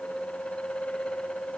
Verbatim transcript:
(no speech)